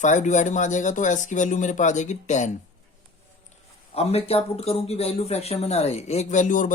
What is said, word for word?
Five divide में आ जाएगा तो s की वैल्यू मेरे पास आ जाएगी टेन। अब मैं क्या पुट करूं कि वैल्यू फ्रैक्शन में ना रहे, एक वैल्यू और